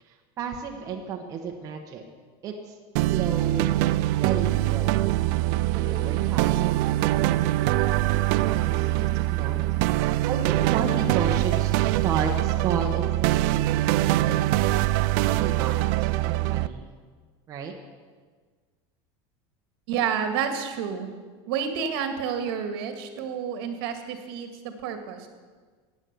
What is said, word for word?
Passive income isn't magic. It's slow, steady growth. Over time, I think more people should start small and steady, money, right? Yeah, that's true. Waiting until you're rich to invest defeats the purpose.